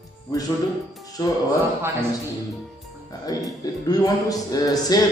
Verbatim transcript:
we should show our honesty. Uh, do you want to uh, say